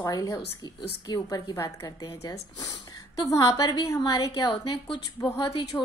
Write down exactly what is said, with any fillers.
soil है उसकी उसके ऊपर की बात करते हैं जस्ट, तो वहां पर भी हमारे क्या होते हैं, कुछ बहुत ही छोटे